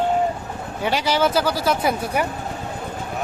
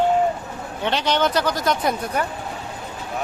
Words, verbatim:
এটা গাই বাচ্চা কত চাচ্ছেন চাচা?